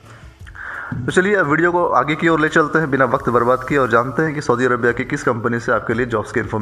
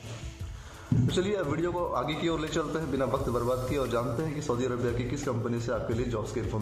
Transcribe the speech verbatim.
तो चलिए अब वीडियो को आगे की ओर ले चलते हैं बिना वक्त बर्बाद किए और जानते हैं कि सऊदी अरबिया की किस कंपनी से आपके लिए जॉब्स के इन्फॉर्मेशन